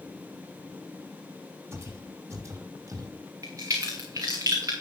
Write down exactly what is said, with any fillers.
(no speech)